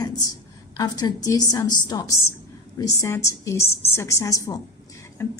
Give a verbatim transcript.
After these some stops, reset is successful. And